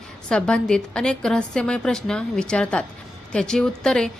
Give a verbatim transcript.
संबंधित अनेक रहस्यमय प्रश्न विचारतात. त्याची उत्तरे